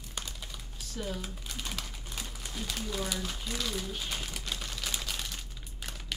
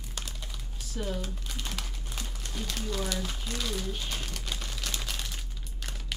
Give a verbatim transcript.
So if you are Jewish,